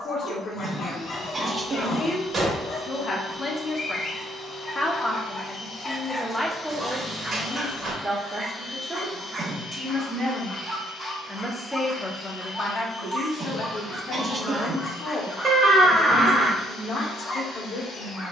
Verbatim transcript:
support you over one year. With you, you'll have plenty of friends. How often have you seen the delightful orgies you used to conduct dressed in patrician? You must never know. I must say, Bertha, that if I had to do so at the expense of my own soul, I would not, would not take a whiff in my